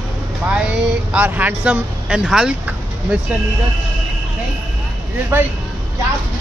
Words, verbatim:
by our handsome and Hulk, Mister Neeraj. Neeraj bhai, क्या